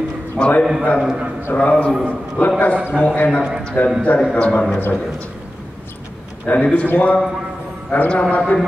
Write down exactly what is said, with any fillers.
melainkan selalu lekas mau enak dan cari gambarnya saja. Dan itu semua karena makin